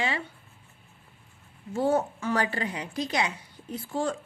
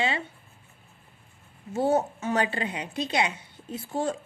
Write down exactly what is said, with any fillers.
वो मटर है, ठीक है। इसको